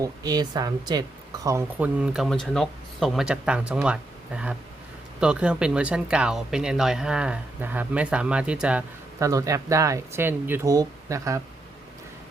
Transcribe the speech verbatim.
เอ สามสิบเจ็ด ของคุณกมลชนกส่งมาจากต่างจังหวัดนะครับตัวเครื่องเป็นเวอร์ชันเก่าเป็น Android ห้านะครับไม่สามารถที่จะดาวน์โหลดแอปได้เช่น YouTube นะครับ